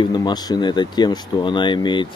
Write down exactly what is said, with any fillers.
машина это тем, что она имеет